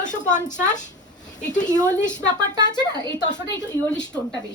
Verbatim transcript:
পঞ্চাশ একটু ইয়োলিশ ব্যাপারটা আছে না, এই তসরটা একটু ইয়োলিশ টোনটা বেশি।